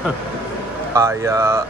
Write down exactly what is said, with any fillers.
I, uh,